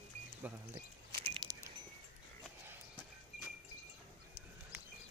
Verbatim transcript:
Balik.